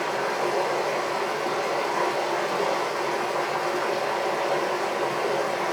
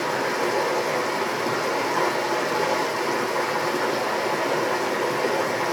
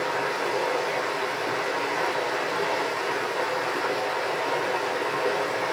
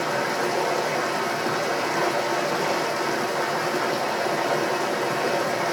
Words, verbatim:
(no speech)